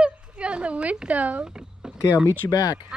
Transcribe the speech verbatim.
Go in the window. Okay, I'll meet you back.